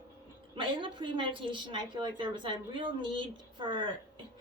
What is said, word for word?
in the pre-meditation, I feel like there was a real need for